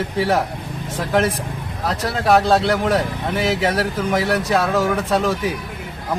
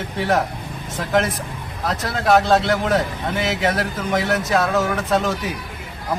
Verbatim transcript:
पेला सकाळी अचानक आग लागल्यामुळे आणि गॅलरीतून महिलांची आरडाओरड चालू होती।